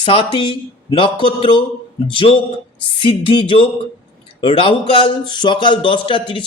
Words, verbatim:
সাতই নক্ষত্র যোগ সিদ্ধি যোগ, রাহুকাল সকাল দশটা তিরিশ